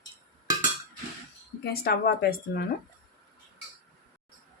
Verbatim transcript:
Okay, stove ఆపేస్తున్నాను.